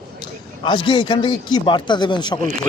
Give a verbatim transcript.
আজকে এখান থেকে কি বার্তা দেবেন সকলকে?